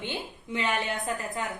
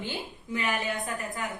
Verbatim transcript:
मिळाले असा त्याचा अर्थ